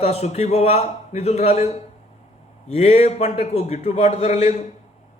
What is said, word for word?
సుఖీభవ నిధులు రాలేదు, ఏ పంటకు గిట్టుబాటు ధర లేదు.